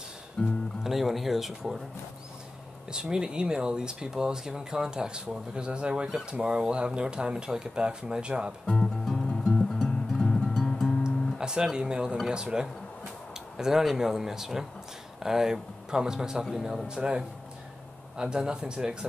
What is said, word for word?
I know you want to hear this recorder. It's for me to email these people I was given contacts for, because as I wake up tomorrow, we'll have no time until I get back from my job. I said I'd email them yesterday. I did not email them yesterday. I promised myself I'd email them today. I've done nothing today except